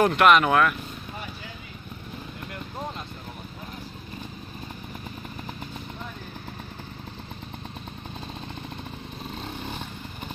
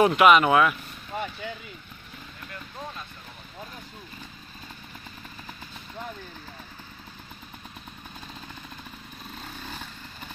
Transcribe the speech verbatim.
Lontano, eh. Vai, Jerry. E perdona se no, guarda su. Guarda.